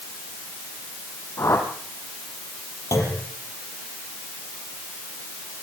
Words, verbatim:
(no speech)